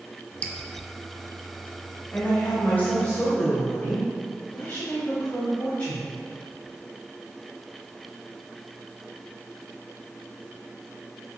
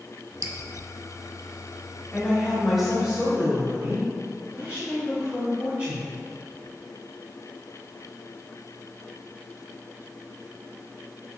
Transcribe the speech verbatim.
And I have myself so little money. Why should I look for a fortune?